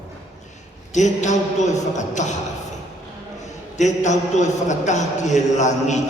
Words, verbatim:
Te tauto e whakataha awhi. Te tauto e whakataha ki e langi